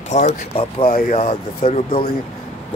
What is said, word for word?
Park up by uh, the federal building